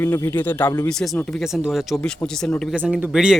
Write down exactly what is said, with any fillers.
বিভিন্ন ভিডিওতে WBCS notification দু হাজার চব্বিশ পঁচিশের নোটিফিকেশান কিন্তু বেরিয়ে